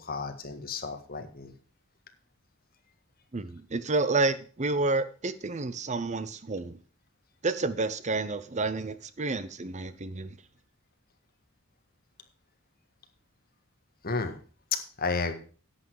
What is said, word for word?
pods and the soft lightning. Mhm. It felt like we were eating in someone's home. That's the best kind of dining experience, in my opinion. Mm, I